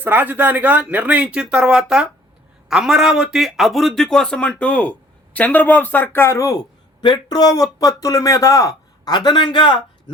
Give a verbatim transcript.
రాజధానిగా నిర్ణయించిన తర్వాత అమరావతి అభివృద్ధి కోసమంటూ చంద్రబాబు సర్కారు పెట్రో ఉత్పత్తుల మీద అదనంగా